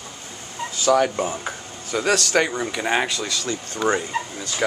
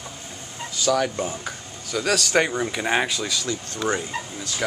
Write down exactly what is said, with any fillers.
side bunk. So this stateroom can actually sleep three. And it's got